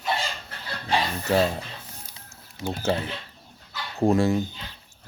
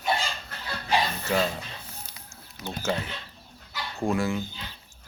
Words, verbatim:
อันนี้ก็ลูกไก่คู่หนึ่ง